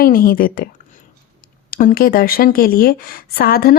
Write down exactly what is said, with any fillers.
ही नहीं देते। उनके दर्शन के लिए साधना